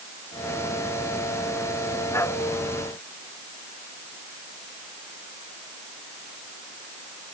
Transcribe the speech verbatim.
(no speech)